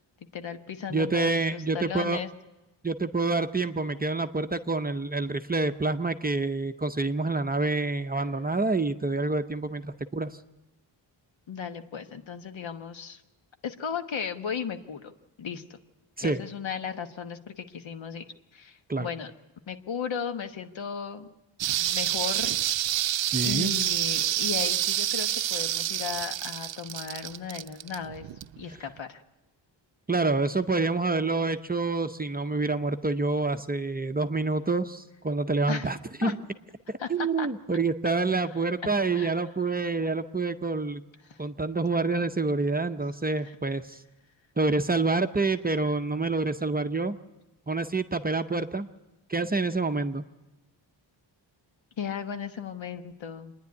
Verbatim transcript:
literal Yo pisando los, te, los yo te talones. puedo, yo te puedo dar tiempo, me quedo en la puerta con el, el rifle de plasma que conseguimos en la nave abandonada y te doy algo de tiempo mientras te curas. Dale, pues, entonces digamos, escojo que voy y me curo. Listo. Que esa es Sí, una de las razones por qué quisimos ir. Bueno, claro. me curo, me siento mejor Sí. y, y ahí sí yo creo que podemos ir a, a tomar una de las naves y escapar. Claro, eso podríamos haberlo hecho si no me hubiera muerto yo hace dos minutos cuando te levantaste. Porque estaba en la puerta y ya no pude, ya no pude con, con tantos guardias de seguridad. Entonces, pues logré salvarte, pero no me logré salvar yo. Aún así, tapé la puerta. ¿Qué haces en ese momento? ¿Qué hago en ese momento?